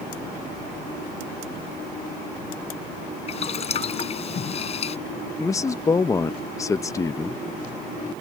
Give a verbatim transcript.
Missus Beaumont, said Stephen.